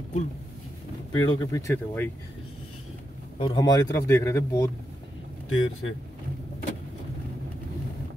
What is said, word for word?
बिल्कुल पेड़ों के पीछे थे भाई, और हमारी तरफ देख रहे थे बहुत देर से।